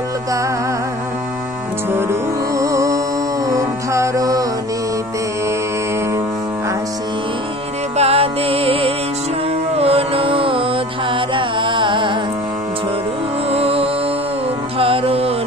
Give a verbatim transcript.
ঝরুক ধরণীতে আশীর্বাদে শোনো ধারা ঝরুক ধরণী।